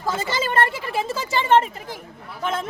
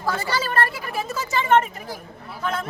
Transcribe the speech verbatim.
పథకాలు ఇవ్వడానికి ఇక్కడికి ఎందుకు వచ్చాడు వాడు? ఇక్కడికి వాళ్ళందరూ